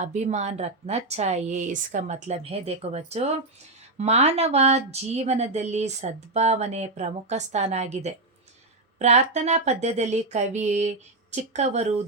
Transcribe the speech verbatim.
अभिमान रखना चाहिए। इसका मतलब है, देखो बच्चों, ಮಾನವ ಜೀವನದಲ್ಲಿ ಸದ್ಭಾವನೆ ಪ್ರಮುಖ ಸ್ಥಾನ ಆಗಿದೆ. ಪ್ರಾರ್ಥನಾ ಪದ್ಯದಲ್ಲಿ ಕವಿ ಚಿಕ್ಕವರು